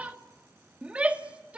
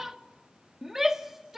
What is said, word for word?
Mister